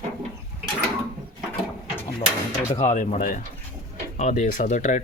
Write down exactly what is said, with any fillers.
ਦਿਖਾ ਦੇ ਮਾੜਾ ਜਿਹਾ। ਆਹ ਦੇਖ ਸਕਦੇ ਟਰੈਕ